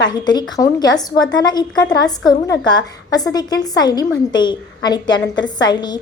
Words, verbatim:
काहीतरी खाऊन घ्या, स्वतःला इतका त्रास करू नका, असं देखील सायली म्हणते. आणि त्यानंतर सायली